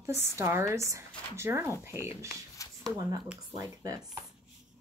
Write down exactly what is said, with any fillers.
the Stars journal page. It's the one that looks like this.